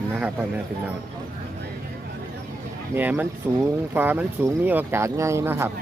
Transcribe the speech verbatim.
นะครับพ่อแม่พี่น้องแม่มันสูงฟ้ามันสูงมีโอกาสใหญ่นะครับ